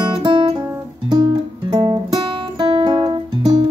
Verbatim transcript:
(no speech)